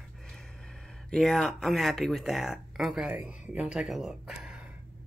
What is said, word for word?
Yeah, I'm happy with that. Okay, y'all take a look.